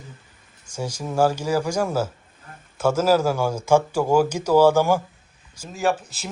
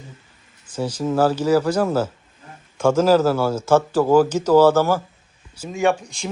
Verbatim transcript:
Sen şimdi nargile yapacaksın da tadı nereden alacaksın? Tat yok. O git o adama. Şimdi yap. Şimdi